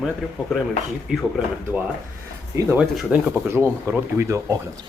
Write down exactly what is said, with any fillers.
метрів, окремих вхід, їх окремих два. І давайте швиденько покажу вам короткий відеоогляд.